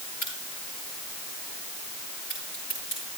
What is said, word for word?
(no speech)